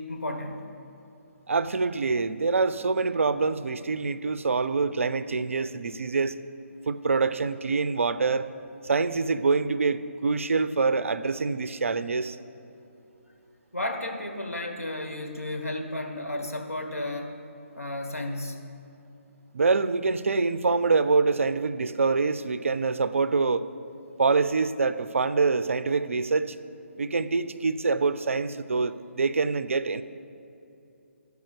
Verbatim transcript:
important? Absolutely. There are so many problems we still need to solve climate changes, diseases, food production, clean water. Science is going to be crucial for addressing these challenges. What can people like uh, use to help and or support uh, uh, science? Well, we can stay informed about scientific discoveries. We can uh, support uh, policies that fund uh, scientific research. We can teach kids about science, though they can get